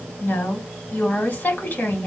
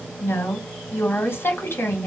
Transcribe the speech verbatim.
No, you are a secretary